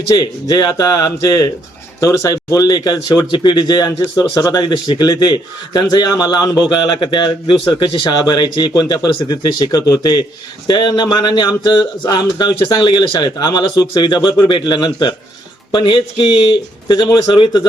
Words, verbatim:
जे आता आमचे तोर साहेब बोलले का शेवटची पिढी जे आमचे सर्वात आधी शिकले ते त्यांचाही आम्हाला अनुभव कळाला का त्या दिवसात कशी शाळा भरायची, कोणत्या परिस्थितीत ते शिकत होते. त्या मानाने आमचं आमचं आयुष्य चांगलं गेलं शाळेत, आम्हाला सुख सुविधा भरपूर भेटल्यानंतर. पण हेच की त्याच्यामुळे सर्व